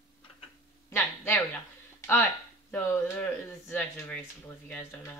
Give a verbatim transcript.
None. There we go. Alright, so this is actually very simple if you guys don't know